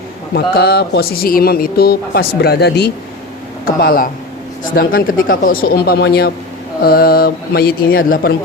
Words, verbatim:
maka posisi imam itu pas berada di kepala. Sedangkan ketika kalau seumpamanya uh, mayit ini adalah perempuan,